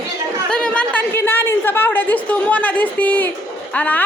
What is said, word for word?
तुम्ही म्हणता की नानींचा बावड्या दिसतो, मोना दिसती आणि